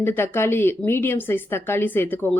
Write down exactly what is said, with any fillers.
ரெண்டு தக்காளி medium size தக்காளி சேர்த்துக்கோங்க.